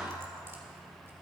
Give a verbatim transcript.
(no speech)